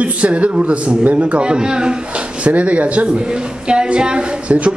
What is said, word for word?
üç senedir buradasın. Memnun kaldın mı? Seneye de gelecek mi? Geleceğim. Seni çok